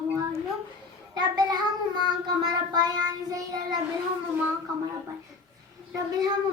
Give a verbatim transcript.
رب ارحمهما كما ربياني صغيرا رب ارحمهما كما ربياني رب ارحمهما